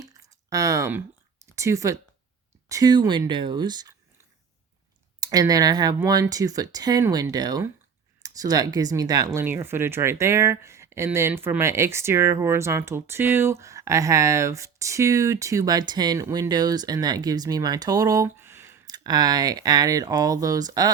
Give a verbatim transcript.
um, two foot two windows. And then I have one two foot ten window. So that gives me that linear footage right there. And then for my exterior horizontal two, I have two two by ten windows, and that gives me my total. I added all those up.